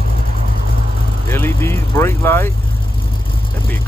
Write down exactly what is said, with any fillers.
L E D brake light. That'd be